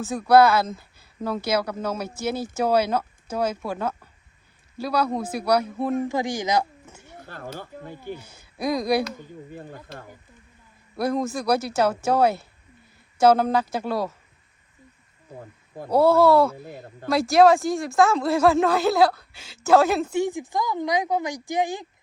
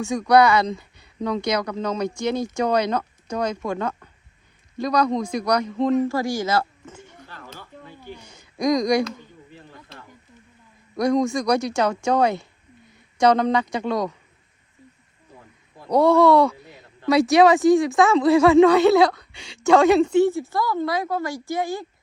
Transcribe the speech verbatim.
รู้สึกว่าอันน้องแก้วกับน้องไม่เจี๊ยนี่จอยเนาะจอยผลเนาะหรือว่าหูสึกว่าหุ่นพอดีแล้วเออเอ้ยเอ้ยหูสึกว่าจุเจ้าจอยเจ้าน้ำหนักจักโลโอ้โหไม่เจี๊ยว่าสี่สิบสามเอ้ยว่าน้อยแล้วเจ้ายังสี่สิบสองน้อยกว่าไม่เจี๊ยอีก